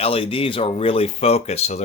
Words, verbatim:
L E Ds are really focused, so